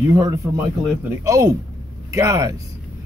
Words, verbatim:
You heard it from Michael Anthony. Oh, guys,